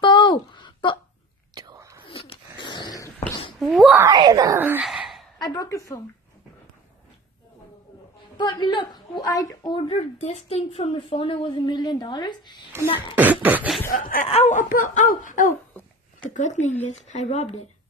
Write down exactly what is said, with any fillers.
Bo! Bo! What? I broke your phone. But look, I ordered this thing from the phone. It was a million dollars. And I... oh, oh, oh, oh. The good thing is I robbed it.